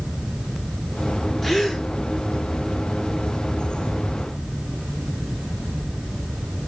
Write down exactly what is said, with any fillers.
(no speech)